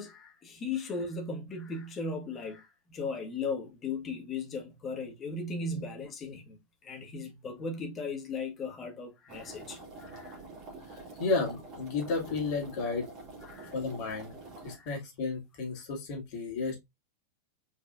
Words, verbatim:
He shows the complete picture of life: joy, love, duty, wisdom, courage. Everything is balanced in him. And his Bhagavad Gita is like a heart of message. Yeah, Gita feel like guide for the mind. Krishna explains things so simply, yet